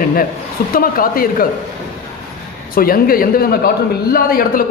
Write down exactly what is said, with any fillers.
என்ன சுத்தமாக காற்றே இருக்காது. ஸோ எங்கே எந்த விதமான காற்றும் இல்லாத இடத்துல